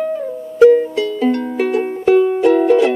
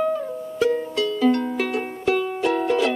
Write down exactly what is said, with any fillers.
(no speech)